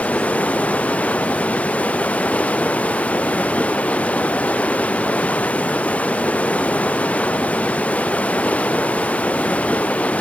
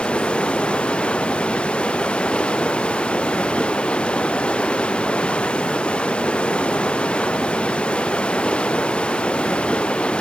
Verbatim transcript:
(no speech)